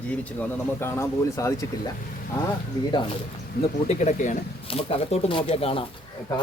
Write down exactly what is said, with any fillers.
ജീവിച്ചിരുന്നു, അന്ന് നമുക്ക് കാണാൻ പോലും സാധിച്ചിട്ടില്ല. ആ വീടാണിത്. ഇന്ന് പൂട്ടിക്കിടക്കുകയാണ്. നമുക്ക് അകത്തോട്ട് നോക്കിയാൽ കാണാം.